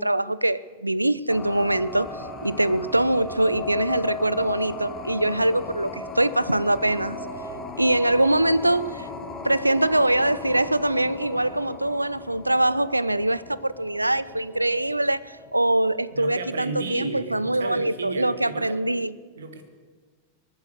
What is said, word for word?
trabajo que viviste en tu momento y te gustó mucho y tienes el recuerdo bonito y yo es algo que estoy pasando apenas y en algún momento presiento que voy a decir esto también igual como tú, bueno, fue un trabajo que me dio esta oportunidad y fue increíble o lo que aprendí, escuchar de Virginia, lo que aprendí